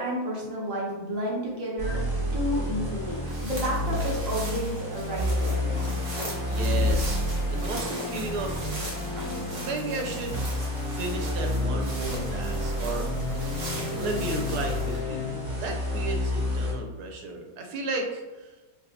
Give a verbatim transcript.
and personal life blend together too easily. The laptop is always right there. Yes, it was the feeling of maybe I should finish that one more task or let me reply quickly. That creates internal pressure. I feel like